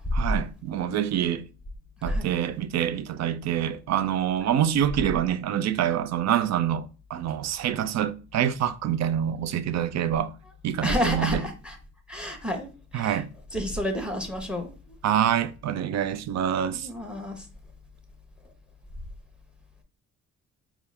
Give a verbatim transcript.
はい。もうぜひやっはい。てみていただいて、あの、まあ、もしよければね、あの次回はそのナナさんのあの生活、ライフハックみたいなのを教えていただければいいかなと思うので、はい。はい。ぜひそれで話しましょはい。お願いしまう。いきす。ます。